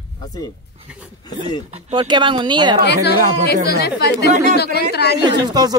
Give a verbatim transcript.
Así. Así. Porque van unidas. Eso, eso no es falta de punto contrario.